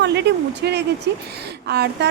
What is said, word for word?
Already মুছে রেখেছি। আর তার